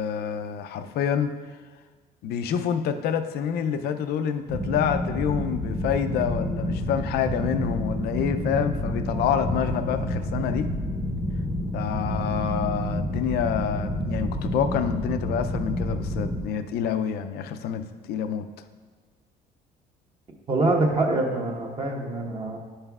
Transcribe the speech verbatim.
حرفيا بيشوفوا انت الثلاث سنين اللي فاتوا دول انت طلعت بيهم بفايدة ولا مش فاهم حاجة منهم ولا ايه، فاهم؟ فبيطلعوا على دماغنا بقى في اخر سنة دي. فالدنيا يعني كنت اتوقع ان الدنيا تبقى اسهل من كده، بس هي تقيلة قوي يعني، اخر سنة دي تقيلة موت. والله عندك حق، يعني انا فاهم ان انا